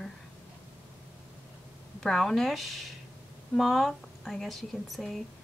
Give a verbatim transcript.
brownish mauve, I guess you can say.